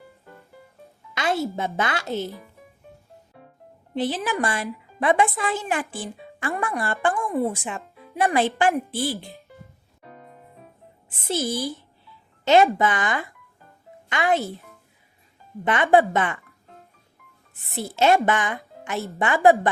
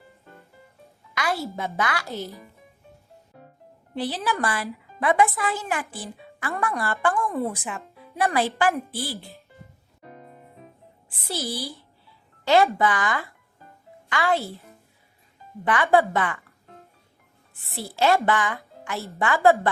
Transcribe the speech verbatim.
ay babae. Ngayon naman, babasahin natin ang mga pangungusap na may pantig. Si Eva ay bababa. Si Eva ay bababa